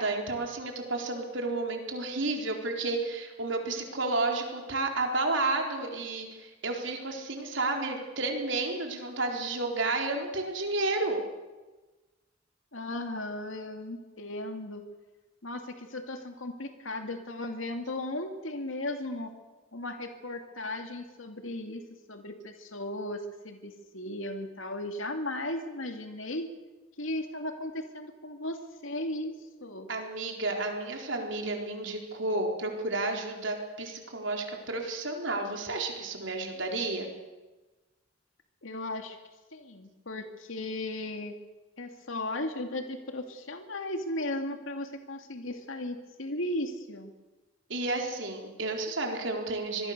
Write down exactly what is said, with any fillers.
Então, assim, eu tô passando por um momento horrível, porque o meu psicológico tá abalado e eu fico assim, sabe, tremendo de vontade de jogar e eu não tenho dinheiro. Aham, eu entendo. Nossa, que situação complicada. Eu estava vendo ontem mesmo uma reportagem sobre isso, sobre pessoas que se viciam e tal, e jamais imaginei que estava acontecendo com você isso. Amiga, a minha família me indicou procurar ajuda psicológica profissional. Você acha que isso me ajudaria? Eu acho que sim, porque é só ajuda de profissionais mesmo para você conseguir sair desse vício. E assim, eu, você sabe que eu não tenho dinheiro